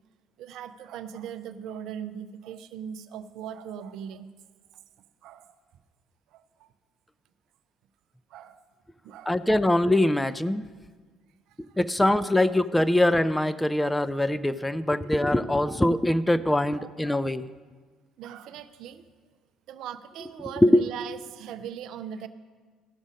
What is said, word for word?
You had to consider the broader implications of what you are building. I can only imagine. It sounds like your career and my career are very different, but they are also intertwined in a way. Definitely, the marketing world relies heavily on the tech.